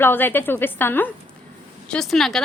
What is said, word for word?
Blouse అయితే చూపిస్తాను. చూస్తున్నా కదా